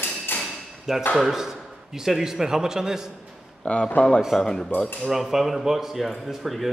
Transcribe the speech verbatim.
That's first. You said you spent how much on this? Uh, probably like five hundred bucks. Around five hundred bucks? Yeah, that's pretty good.